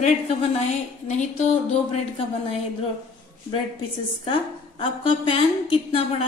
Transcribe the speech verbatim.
Bread का बनाए, नहीं तो दो ब्रेड का बनाए, ब्रेड पीसेस का। आपका पैन कितना बड़ा